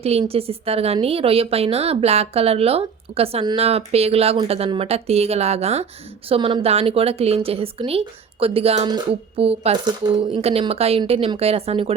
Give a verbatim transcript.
Clean చేసి ఇస్తారు కానీ రొయ్య పైన బ్లాక్ కలర్లో ఒక సన్న పేగులాగా ఉంటుంది అనమాట, తీగలాగా. సో మనం దాన్ని కూడా క్లీన్ చేసేసుకుని కొద్దిగా ఉప్పు, పసుపు, ఇంకా నిమ్మకాయ ఉంటే నిమ్మకాయ రసాన్ని కూడా